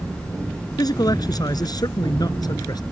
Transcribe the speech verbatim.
Physical exercise is certainly not such rest.